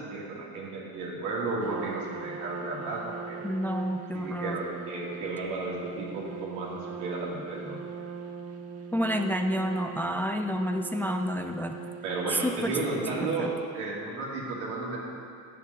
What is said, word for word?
Siento también que aquí el pueblo hubo amigos que me dejaron de hablar porque No, qué horror. dijeron que, que hablaba de este tipo que cómo hace sufrir a la mujer, ¿no? Como la engañó, no. Ay, no, malísima onda, de verdad. Pero bueno, te Súper, sigo súper, súper feo. contando en un ratito, te mando un